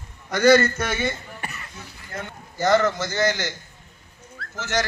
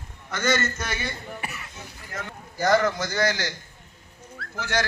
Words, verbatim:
ಅದೇ ರೀತಿಯಾಗಿ ಯಾರ ಮದುವೆಯಲ್ಲಿ ಪೂಜಾರಿ